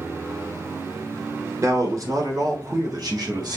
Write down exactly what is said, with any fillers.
Now, it was not at all queer that she should have